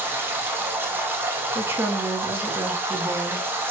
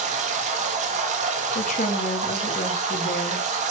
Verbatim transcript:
The trembles as it rests there.